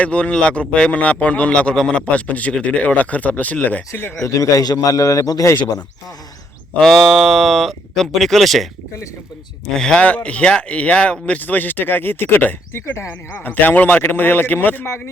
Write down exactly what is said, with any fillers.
दोन लाख रुपये म्हणा पाऊण दोन लाख रुपये म्हणा पाच पंचवीस इकडे तिकडे एवढा खर्च आपला शिल्लक आहे. तर तुम्ही काही हिशोब मारलेला नाही पण ह्या हिशोबानं कंपनी कलश आहे. कलश कंपनीची ह्या ह्या ह्या मिरचीचं वैशिष्ट्य काय की तिखट आहे. तिखट आहे आणि त्यामुळे मार्केटमध्ये याला किंमत